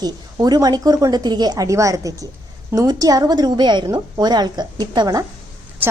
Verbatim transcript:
ഒരു മണിക്കൂർ കൊണ്ട് തിരികെ അടിവാരത്തേക്ക്. നൂറ്റി അറുപത് രൂപയായിരുന്നു ഒരാൾക്ക് ഇത്തവണ